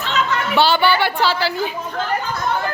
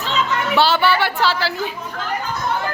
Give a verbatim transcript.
বাবা আবার ছাতা নিয়ে